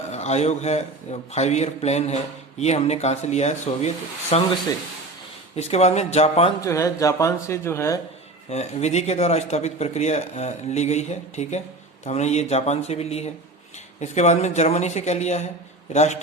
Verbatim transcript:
आयोग है, five year plan है, ये हमने कहाँ से लिया है? सोवियत संघ से। इसके बाद में जापान जो है, जापान से जो है विधि के द्वारा स्थापित प्रक्रिया ली गई है, ठीक है, तो हमने ये जापान से भी ली है। इसके बाद में जर्मनी से क्या लिया है? राष्ट्रीय